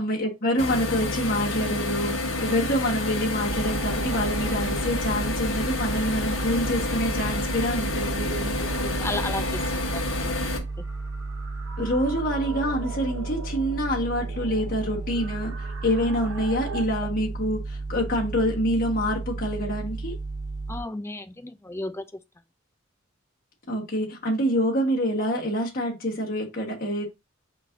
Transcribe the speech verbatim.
మ ఎవ్వరు మనతో వచ్చి మాట్లాడరు. ఎవరితో మనం వెళ్లి మాట్లాడము కాబట్టి వాళ్ళ మీద అరిసే ఛాన్స్ ఉండదు. మనల్ని మనం ప్రూవ్ చేసుకునే ఛాన్స్ కూడా ఉండదు. అలా అలా చేస్తుంటారు. ఓకే. రోజువారీగా అనుసరించే చిన్న అలవాట్లు లేదా రొటీన్ ఏవైనా ఉన్నాయా? ఇలా మీకు క కంట్రోల్ మీలో మార్పు కలగడానికి? ఆ! ఉన్నాయండి. నేను యోగా చేస్తాను. ఓకే. అంటే యోగా మీరు ఎలా ఎలా స్టార్ట్ చేశారు? ఎక్కడ ఏ